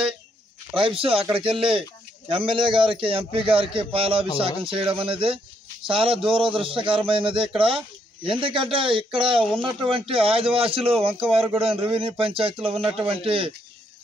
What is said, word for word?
Tribes అక్కడికి వెళ్ళి MLA గారికి ఎంపీ గారికి పాలాభిషేకం చేయడం అనేది చాలా దురదృష్టకరమైనది ఇక్కడ. ఎందుకంటే ఇక్కడ ఉన్నటువంటి ఆదివాసులు వంకవారిగూడెం రెవెన్యూ పంచాయతీలో ఉన్నటువంటి